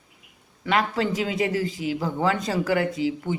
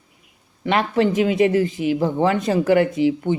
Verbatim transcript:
नागपंचमीच्या दिवशी भगवान शंकराची पूजा